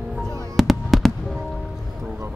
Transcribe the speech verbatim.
(no speech)